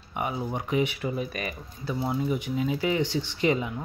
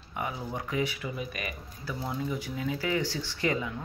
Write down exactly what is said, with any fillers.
వాళ్ళు వర్క్ చేసేటోళ్ళు అయితే ఇంత మార్నింగ్ వచ్చి నేనైతే సిక్స్కి వెళ్ళాను.